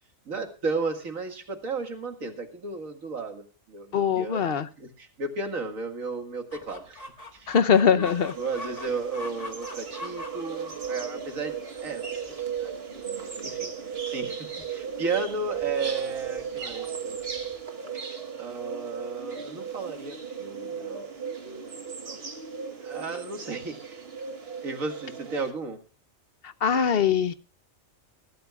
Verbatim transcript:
Não é tão assim, mas tipo, até hoje eu mantenho, tá aqui do, do lado. Meu, meu piano. Boa! Meu piano não, meu, meu, meu teclado. Ou, às vezes eu, eu, eu pratico, é, apesar de. É. Enfim, sim. Piano é. Que mais? Uh, eu não falaria filme, não. Ah, não sei. E você, você tem algum? Ai,